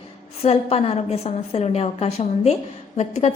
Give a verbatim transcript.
స్వల్ప అనారోగ్య సమస్యలు ఉండే అవకాశం ఉంది. వ్యక్తిగత